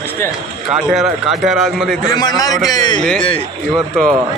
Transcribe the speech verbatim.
ಕಾಟ್ಯಾರ ಕಾಟ್ಯಾರ ಆದ್ಮೇಲೆ ಇವತ್ತು